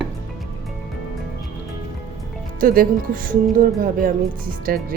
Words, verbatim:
তো দেখুন খুব সুন্দরভাবে আমি চিজটা